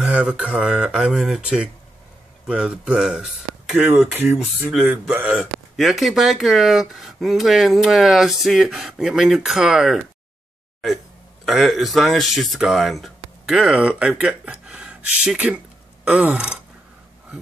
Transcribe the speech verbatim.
I have a car. I'm gonna take, well, the bus. Okay, okay, we'll see you later. Bye. Yeah, okay, bye, girl. I'll see you. I get my new car. I, I, as long as she's gone. Girl, I've got, she can, oh.